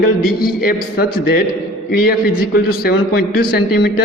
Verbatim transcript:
angle D E F such that E F is equal to seven point two centimeter